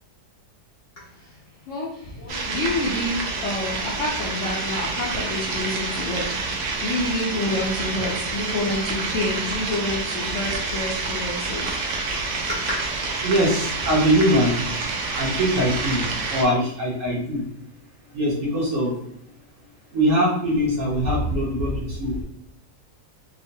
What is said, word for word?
Well, usually, uh, apart from that, now apart from this reason to work, usually go them to rest before them to pay, before them to first rest for themselves. Yes, as a human, I think I do, or I, I, I do. Yes, because of we have feelings and we have blood running too.